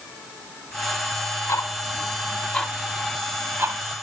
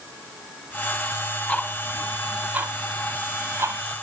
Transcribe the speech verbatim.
(no speech)